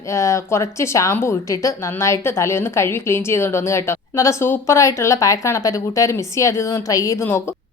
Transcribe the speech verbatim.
കുറച്ച് ഷാമ്പു ഇട്ടിട്ട് നന്നായിട്ട് തലയൊന്ന് കഴുകി ക്ലീൻ ചെയ്തുകൊണ്ട് വന്നു കേട്ടോ. നല്ല സൂപ്പറായിട്ടുള്ള പാക്കാണ്. അപ്പോൾ എൻ്റെ കൂട്ടുകാർ മിസ് ചെയ്യാതെ ഇതൊന്ന് ട്രൈ ചെയ്ത് നോക്കും.